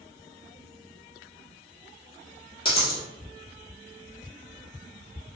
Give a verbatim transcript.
(no speech)